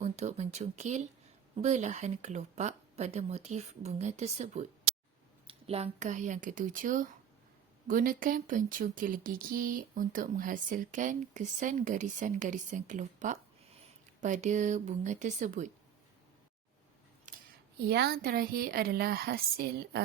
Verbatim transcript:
untuk mencungkil belahan kelopak pada motif bunga tersebut. Langkah yang ketujuh, gunakan pencungkil gigi untuk menghasilkan kesan garisan-garisan kelopak pada bunga tersebut. Yang terakhir adalah hasil